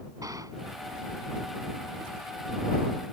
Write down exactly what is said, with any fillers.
(no speech)